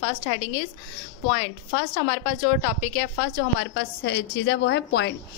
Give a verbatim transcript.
First heading is point. First हमारे पास जो topic है, फर्स्ट जो हमारे पास चीज़ है वो है पॉइंट।